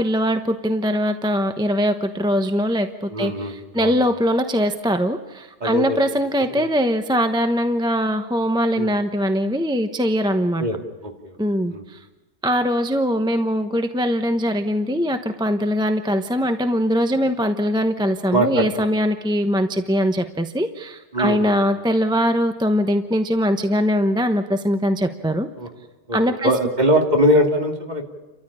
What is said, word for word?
పిల్లవాడు పుట్టిన తర్వాత ఇరవై ఒకటి రోజునో లేకపోతే హుహు. నెల లోపలనో చేస్తారు. అదే. అదే. అన్నప్రాసనకైతే సాధారణంగా హోమాలు హ్మ్. ఇలాంటివనేవి చెయ్యరనమాట. చేయరు. ఓకే. హ్మ్. హ్మ్. ఆ రోజు మేము గుడికి వెళ్ళడం జరిగింది. అక్కడ పంతులు గారిని కలిసాం. అంటే ముందు రోజే మేము పంతులు గారిని కలిసాము. ఏ మాట్లాడతారు. సమయానికి మంచిది అని చెప్పేసి. ఆయన హుహు. తెల్లవారు తొమ్మిది నుంచి మంచిగానే ఉంది అన్నప్రాసనకని చెప్పారు. ఓకే. ఓకే. వ అన్నప్రాసన తెల్లవారు తొమ్మిది గంటల నుంచి మరి?